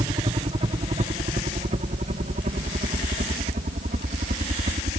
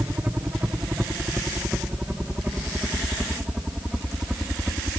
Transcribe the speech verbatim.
(no speech)